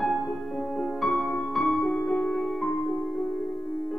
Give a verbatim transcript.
(no speech)